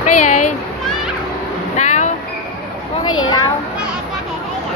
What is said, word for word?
Cái gì? Đâu? Con cái gì đâu?